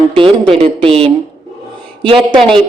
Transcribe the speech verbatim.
தேர்ந்தெடுத்தேன். எத்தனை